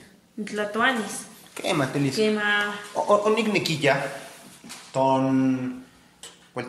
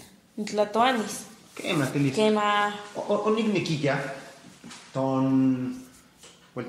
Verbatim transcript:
Tlatouanis. Quema, Telis. Quema. O, o, o, Nikia. Ton.